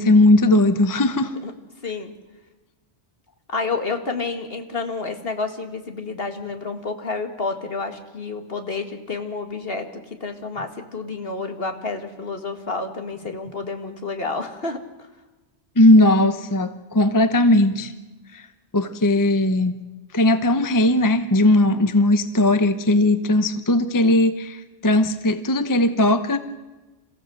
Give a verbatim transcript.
Ser muito doido. Sim. Ah, eu, eu também, entrando, esse negócio de invisibilidade me lembrou um pouco Harry Potter. Eu acho que o poder de ter um objeto que transformasse tudo em ouro, igual a pedra filosofal, também seria um poder muito legal. Nossa, completamente. Porque tem até um rei, né, de uma, de uma história que ele trans, tudo que ele trans, tudo que ele toca